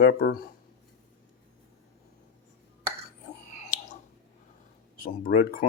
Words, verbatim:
pepper, some breadcrumbs.